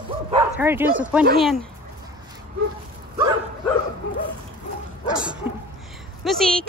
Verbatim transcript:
It's hard to do this with one hand. Lucy,